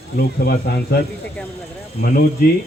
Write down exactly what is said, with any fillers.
लोकसभा सांसद मनोज जी